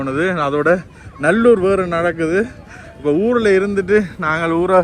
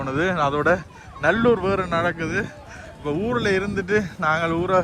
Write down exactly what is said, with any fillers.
போனது அதோட நல்லூர் வேறு நடக்குது. இப்போ ஊரில் இருந்துட்டு நாங்கள் ஊரை